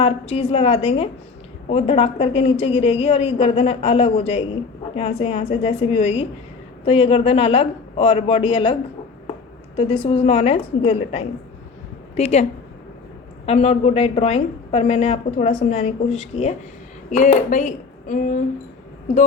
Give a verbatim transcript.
Sharp चीज़ लगा देंगे वो धड़ाक करके नीचे गिरेगी और ये गर्दन अलग हो जाएगी, यहाँ से यहाँ से जैसे भी होएगी। तो ये गर्दन अलग और बॉडी अलग, तो दिस वाज नॉन एज गिलोटाइन। ठीक है, I am not good at drawing, पर मैंने आपको थोड़ा समझाने की कोशिश की है। ये भाई दो